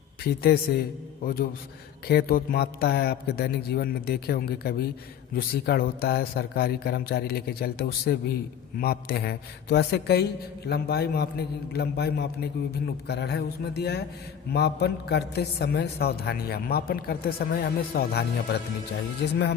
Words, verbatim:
फीते से, और जो खेत वोत मापता है, आपके दैनिक जीवन में देखे होंगे कभी, जो सीकड़ होता है सरकारी कर्मचारी लेके चलते हैं, उससे भी मापते हैं। तो ऐसे कई लंबाई मापने की लंबाई मापने की विभिन्न उपकरण है। उसमें दिया है मापन करते समय सावधानियाँ। मापन करते समय हमें सावधानियाँ बरतनी चाहिए, जिसमें हम